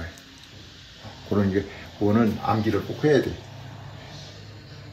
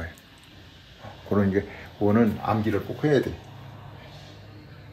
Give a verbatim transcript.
그런 이제 그거는 암기를 꼭 해야 돼.